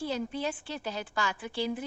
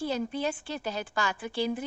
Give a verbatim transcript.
T N P S के तहत पात्र केंद्रीय